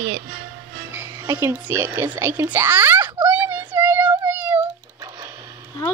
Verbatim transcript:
it. I can see it because I can see. Ah! Look at this right over you.